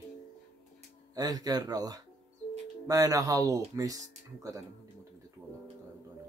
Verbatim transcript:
Ensi kerralla. Mä enää haluu miss... Kuka tänne? Mitä tuolla?